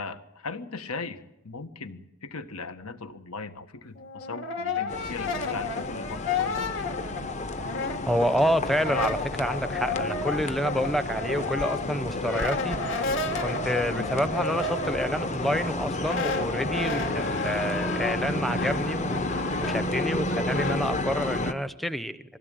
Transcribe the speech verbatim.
هل أنت شايف ممكن فكرة الإعلانات الأونلاين أو فكرة التسوق الأونلاين هي اللي بتساعد على فكرة البُعد الثقافي؟ هو آه فعلًا على فكرة عندك حق، أنا كل اللي أنا باقول لك عليه وكل أصلًا مشترياتي كنت بسببها إن أنا شُفت الإعلان أونلاين أصلًا وalready ال الإعلان عجبني و وشدّني وخلّاني إن أنا أقرر إن أنا أشتري.